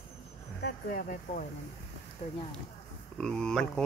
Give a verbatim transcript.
ถ้าเกลือไปปล่อยมันตัวใหญ่มันคง